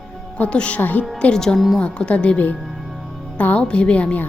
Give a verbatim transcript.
কত সাহিত্যের জন্ম একতা দেবে তাও ভেবে আমি